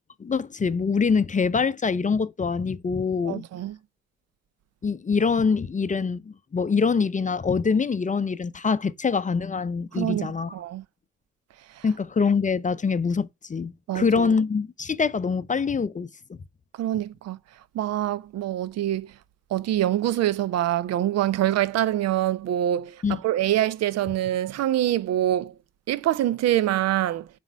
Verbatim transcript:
그렇지. 뭐 우리는 개발자 이런 것도 아니고 맞아. 이, 이런 일은 뭐 이런 일이나 어드민 이런 일은 다 대체가 가능한 일이잖아. 그러니까. 그러니까 그런 게 나중에 무섭지. 맞아. 그런 시대가 너무 빨리 오고 있어. 그러니까 막 뭐 어디 어디 연구소에서 막 연구한 결과에 따르면 뭐 응, 앞으로 에이아이 시대에서는 상위 뭐 일 퍼센트만